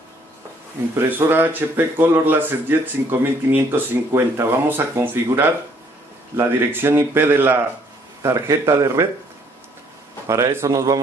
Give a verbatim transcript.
Impresora H P Color LaserJet cinco mil quinientos cincuenta. Vamos a configurar la dirección I P de la tarjeta de red. Para eso nos vamos